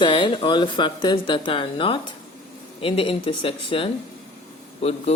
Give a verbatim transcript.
Then all the factors that are not in the intersection would go